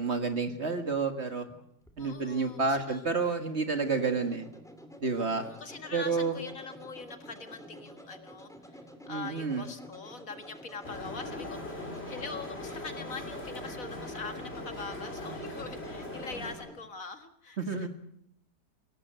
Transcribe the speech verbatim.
Maganda yung sweldo, pero andun pa din yung Oo, passion, so pero hindi talaga gano'n, eh, 'di ba? Oo, kasi naranasan ko Pero 'yun, alam mo yung napaka-demanding yung ano, ah, yung Mm. boss ko, ang dami niyang pinapagawa. Sabi ko, "Hello, kamusta ka naman, yung pinapasweldo mo sa akin napakababa." Sabi ko, eh, nilayasan ko nga.